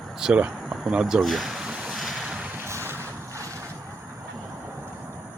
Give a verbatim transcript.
चला आपण आज जाऊया.